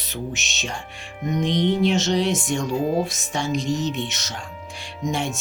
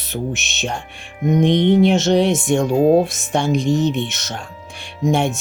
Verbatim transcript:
суща, ныне же зело в станливейша.